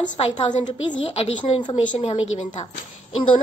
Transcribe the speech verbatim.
Five thousand rupees, ये additional information में हमें गिवन था। इन दोनों